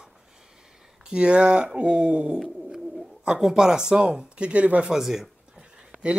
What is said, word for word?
que é o, a comparação. O que, que ele vai fazer? Ele